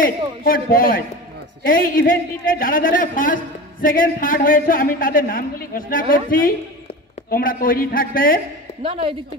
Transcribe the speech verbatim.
For boys. এই ইভেন্টটিতে যারা যারা ফার্স্ট সেকেন্ড থার্ড হয়েছে আমি তাদের নামগুলি ঘোষণা করছি, তোমরা তৈরি থাকবে। না না এদিক থেকে